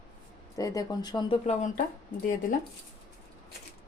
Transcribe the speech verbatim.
তো এই দেখুন সন্দুক লবণটা দিয়ে দিলাম।